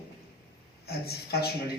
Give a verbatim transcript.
à fractional